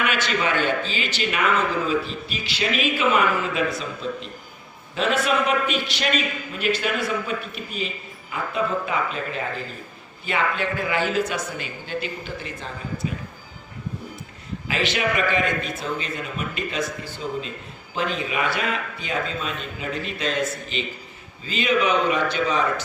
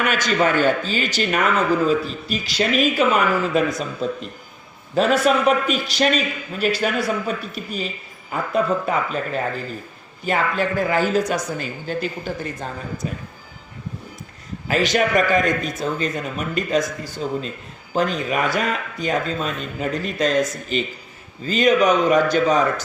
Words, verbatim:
ज्ञानाची भार्या तिची नाम गुणवती ती क्षणिक मानून धनसंपत्ती. धनसंपत्ती क्षणिक म्हणजे धनसंपत्ती किती आहे आता फक्त आपल्याकडे आलेली आहे, ती आपल्याकडे राहीलच असं नाही, उद्या ते कुठंतरी जाणारच आहे. अशा प्रकारे ती चौघे जण मंडित असती सोगुने पण राजा ती अभिमानी नडली तयासी एक. वीरबाऊ राज्यभार